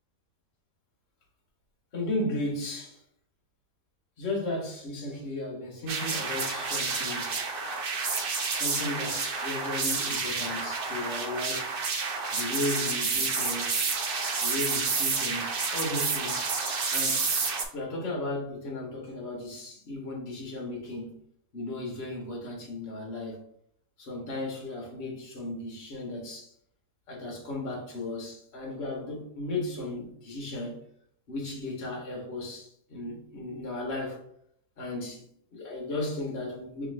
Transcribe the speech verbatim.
I'm doing great. It's just that recently I've been thinking about something, something that's very, very important to our life, the way we do things, the way we see things, all those things. And we are talking about the thing I'm talking about is even decision making. We know it's very important in our life. Sometimes we have made some decision that's that has come back to us, and we have do- made some decision which later help us in, in our life. And I just think that maybe